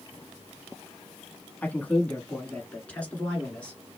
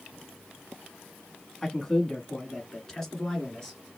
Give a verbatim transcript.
I conclude, therefore, that the test of liveliness